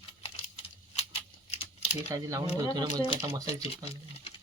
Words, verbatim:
हे आधी लावून ठेवतो ना, म्हणजे आता मसाला चिपकन